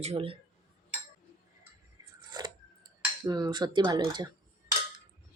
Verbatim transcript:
ঝোল। হুম সত্যি ভালো হয়েছে।